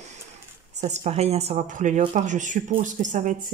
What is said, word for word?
Ça c'est pareil, hein, ça va pour le léopard. Je suppose que ça va être